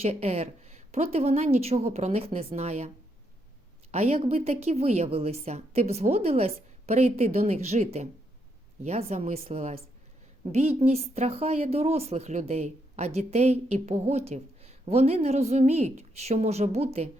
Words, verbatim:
чи Р, проте вона нічого про них не знає. А якби такі виявилися, ти б згодилась перейти до них жити? Я замислилась. Бідність страхає дорослих людей, а дітей і поготів. Вони не розуміють, що може бути,